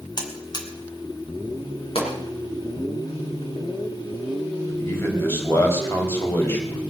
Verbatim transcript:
Even this last consolation